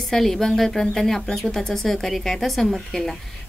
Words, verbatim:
साली बंगाल प्रांताने आपला स्वतःचा सहकारी कायदा संमत केला.